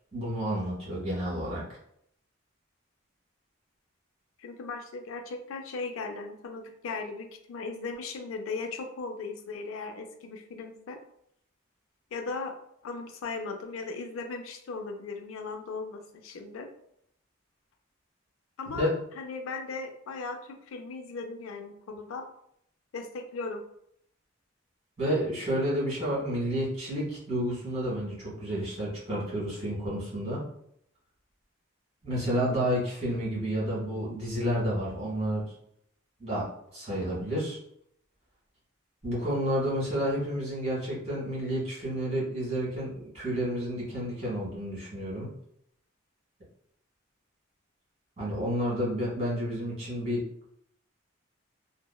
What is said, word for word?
bunu anlatıyor genel olarak. Çünkü başta gerçekten şey geldi, hani tanıdık geldi. Büyük ihtimal izlemişimdir de, ya çok oldu izleyeli eğer eski bir filmse, ya da anımsayamadım ya da izlememiş de olabilirim. Yalan da olmasın şimdi. Bir Ama de hani ben de bayağı Türk filmi izledim yani bu konuda. Destekliyorum. ve şöyle de bir şey var. Milliyetçilik duygusunda da bence çok güzel işler çıkartıyoruz film konusunda. Mesela Dağ iki filmi gibi ya da bu diziler de var. Onlar da sayılabilir. Bu konularda mesela hepimizin gerçekten milliyetçi filmleri izlerken tüylerimizin diken diken olduğunu düşünüyorum. Hani onlar da be- bence bizim için bir